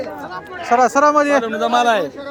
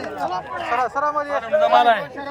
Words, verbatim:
सरा सरामध्ये माल आहे.